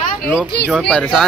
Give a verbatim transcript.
लोग जो है परेशान